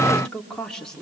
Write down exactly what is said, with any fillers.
Go cautiously.